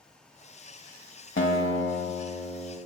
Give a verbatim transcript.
(no speech)